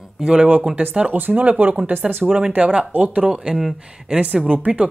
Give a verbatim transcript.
yo le voy a contestar, o si no le puedo contestar, seguramente habrá otro en, en este grupito